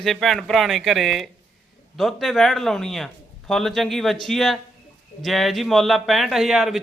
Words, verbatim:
ਕਿਸੇ ਭੈਣ ਭਰਾ ਨੇ ਘਰੇ ਦੁੱਧ ਤੇ ਵੈੜ ਲਾਉਣੀ ਆ, ਫੁੱਲ ਚੰਗੀ ਵੱਛੀ ਆ, ਜਾਇਜ਼ ਹੀ ਮੁੱਲ ਆ ਪੈਂਹਠ ਹਜ਼ਾਰ।